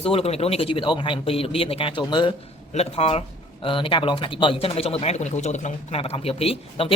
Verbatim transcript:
สู้เราคนนี้คนนี้คือชีวิตโอ้ของไทยมันปีเรียนในการโจมเมอร์และพอในการประลองสนามที่บ่อยฉะนั้นไม่โจมเมอร์แม้แต่คนนี้เขาโจมในขนมขนาดประทับเพียบพี